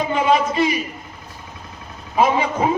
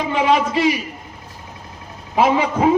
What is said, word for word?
नाराजगी, हमने